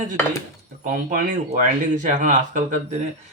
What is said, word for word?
যদি কোম্পানির ওয়ারেন্টি দিচ্ছে এখন আজকালকার দিনে